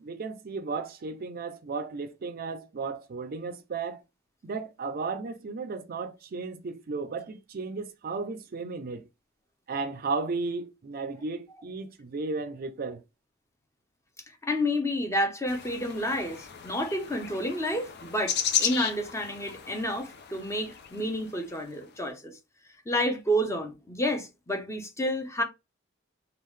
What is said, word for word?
We can see what's shaping us, what lifting us, what's holding us back. That awareness, you know, does not change the flow, but it changes how we swim in it and how we navigate each wave and ripple. And maybe that's where freedom lies, not in controlling life, but in understanding it enough to make meaningful choi- choices. Life goes on, yes, but we still have